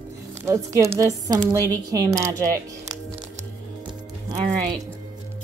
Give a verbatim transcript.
Let's give this some Lady K magic. All right.